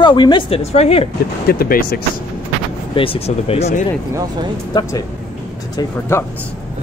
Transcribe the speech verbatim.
Bro, we missed it. It's right here. Get, get the basics. Basics of the basics. You don't need anything else, right? Duct tape. To tape our ducts.